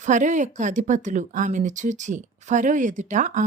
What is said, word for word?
ఫరో యొక్క అధిపతులు ఆమెను చూచి ఫరో ఎదుట